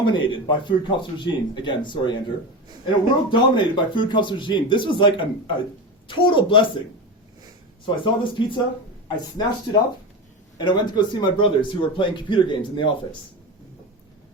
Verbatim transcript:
dominated by food cups regime, again, sorry, Andrew, in a world dominated by food cups regime, this was like a, a total blessing. So I saw this pizza, I snatched it up, and I went to go see my brothers who were playing computer games in the office.